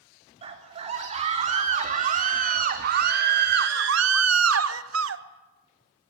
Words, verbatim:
(no speech)